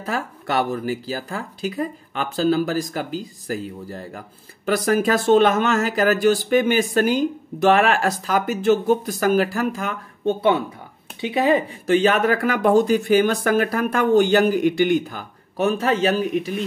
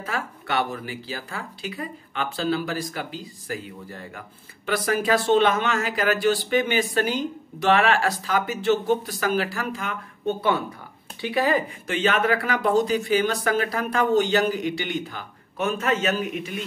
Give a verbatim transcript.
था, काबुर ने किया था। ठीक है, ऑप्शन नंबर इसका बी सही हो जाएगा। प्रश्न संख्या सोलहवां है, करजोस्पे मेसनी द्वारा स्थापित जो गुप्त संगठन था वो कौन था? ठीक है, तो याद रखना बहुत ही फेमस संगठन था वो यंग इटली था। कौन था? Young Italy